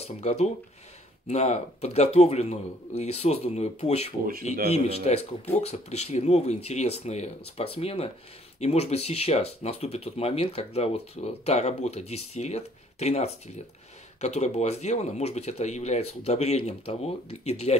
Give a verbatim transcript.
году на подготовленную и созданную почву, почву и да, имидж да, да. тайского бокса пришли новые интересные спортсмены. И, может быть, сейчас наступит тот момент, когда вот та работа десяти лет, тринадцати лет, которая была сделана, может быть, это является удобрением того и для